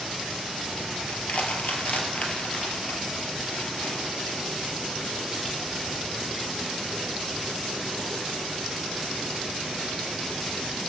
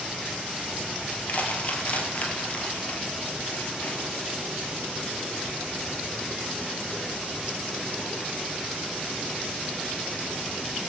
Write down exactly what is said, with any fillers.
(no speech)